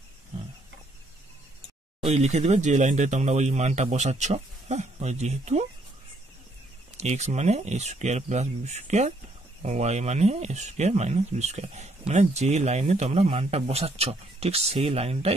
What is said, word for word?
ওই লিখে দিবে যে লাইনটায় তোমরা ওই মানটা বসাচ্ছ হ্যাঁ ওই যেহেতু x মানে a square plus b square y মানে a square minus b square মানে যে লাইনে তোমরা মানটা বসাচ্ছ ঠিক সেই লাইনটাই